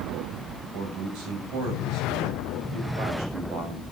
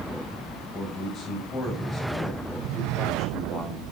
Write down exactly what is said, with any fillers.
or roots and organs, in fact, body.